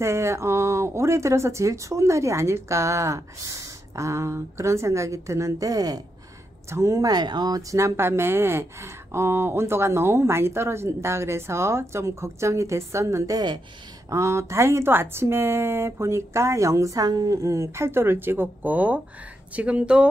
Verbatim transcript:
네, 어, 올해 들어서 제일 추운 날이 아닐까 아, 그런 생각이 드는데 정말 어, 지난밤에 어, 온도가 너무 많이 떨어진다 그래서 좀 걱정이 됐었는데 어, 다행히도 아침에 보니까 영상 음, 팔 도를 찍었고 지금도